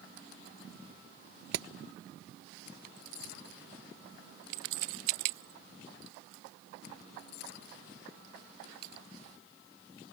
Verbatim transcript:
(no speech)